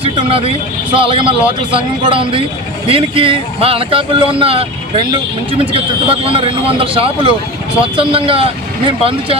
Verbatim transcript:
ఉన్నది. సో అలాగే మన లోకల్ సంఘం కూడా ఉంది. దీనికి మా అనకాపల్లిలో ఉన్న రెండు మించుమించుగా చుట్టుపక్కల ఉన్న రెండు వందల షాపులు స్వచ్ఛందంగా మేము బంద్ చే